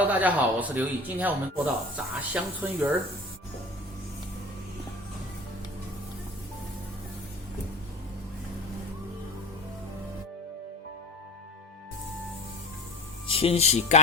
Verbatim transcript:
大家好，我是刘毅，今天我们做到炸香椿鱼儿。清洗干